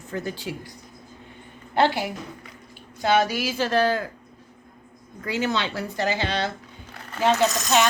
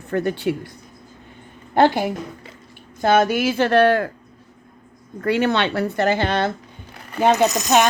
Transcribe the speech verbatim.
for the tooth. Okay, so these are the green and white ones that I have. Now I've got the plastic.